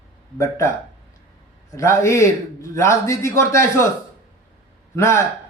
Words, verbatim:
বেটা এই রাজনীতি করতে আইসোস না